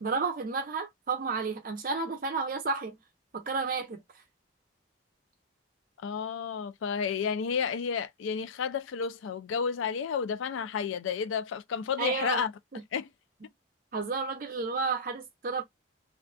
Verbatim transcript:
ضربها في دماغها فاغمى عليها، قام شالها دفنها وهي صاحية، فكرها ماتت. اه، ف يعني هي هي يعني خد فلوسها واتجوز عليها ودفنها حية. ده ايه ده؟ ف- كان فاضي ايوه، يحرقها. حظها الراجل اللي هو حارس التراب